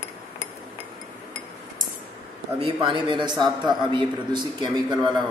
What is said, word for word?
अब ये पानी पहले साफ था, अब ये प्रदूषित केमिकल वाला